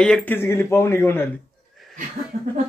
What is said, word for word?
एकटीच गेली, पाहुणे घेऊन आली.